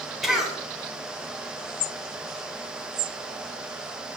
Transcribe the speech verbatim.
(no speech)